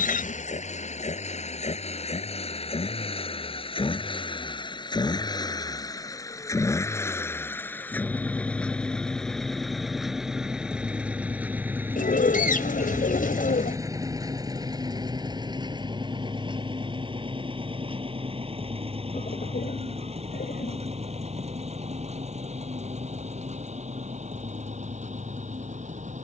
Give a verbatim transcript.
(no speech)